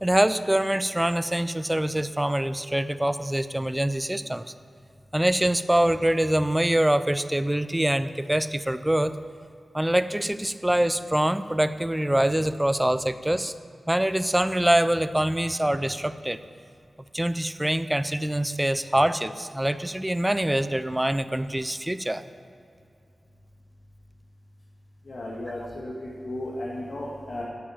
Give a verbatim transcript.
It helps governments run essential services from administrative offices to emergency systems. A nation's power grid is a measure of its stability and capacity for growth. When electricity supply is strong, productivity rises across all sectors. When it is unreliable, economies are disrupted, opportunities shrink, and citizens face hardships. Electricity, in many ways, determines a country's future. Yeah, you're absolutely true. And you know, uh,